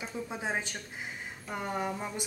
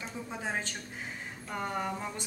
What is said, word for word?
такой подарочек. Могу